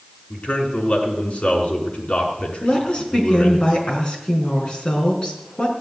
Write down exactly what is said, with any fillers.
We turn to the letter themselves over to Doc Mitry. Let us begin by asking ourselves what